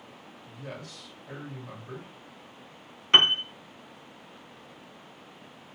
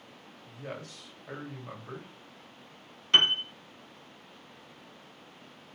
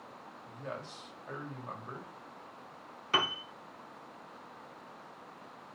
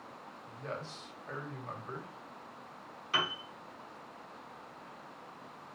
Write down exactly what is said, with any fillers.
Yes, I remember.